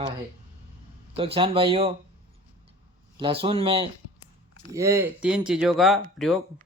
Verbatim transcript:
है। तो किसान भाइयों, लहसुन में ये तीन चीज़ों का प्रयोग